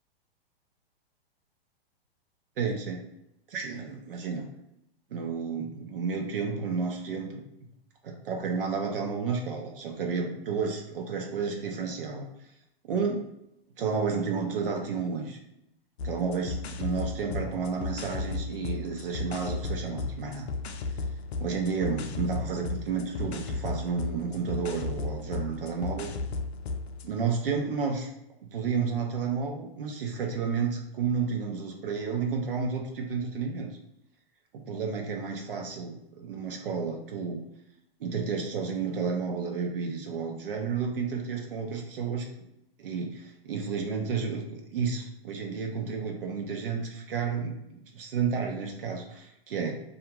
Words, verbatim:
Sim, sim. Sim, imagina, no, no meu tempo, no nosso tempo, qualquer um andava a telemóvel na escola, só que havia duas ou três coisas que diferenciavam. Um, telemóveis não tinham utilidade, tinham longe. Telemóveis no nosso tempo era para mandar mensagens e fazer chamadas ou receber chamadas, mais nada. Hoje em dia, como dá para fazer praticamente tudo o que tu fazes num, num computador ou algo género no telemóvel, no nosso tempo nós podíamos andar no telemóvel, mas efetivamente, como não tínhamos uso para ele, encontrávamos outro tipo de entretenimento. O problema é que é mais fácil numa escola tu entreter-te sozinho no telemóvel a ver vídeos ou algo do género do que entreter-te com outras pessoas e infelizmente isso hoje em dia contribui para muita gente ficar sedentária neste caso, que é